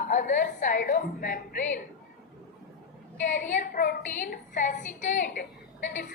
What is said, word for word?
other side of membrane. Carrier protein facilitate the